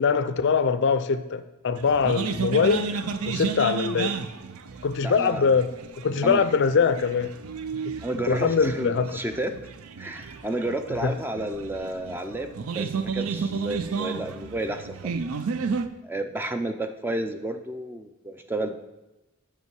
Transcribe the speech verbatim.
لا انا كنت بلعب أربعة وستة، أربعة على الموبايل وستة على اللاب. كنتش بلعب كنتش بلعب بنزاهه كمان. انا جربت شتات انا جربت العبها على على اللاب بس ما كانش الموبايل احسن. بحمل باك فايلز برضو وبشتغل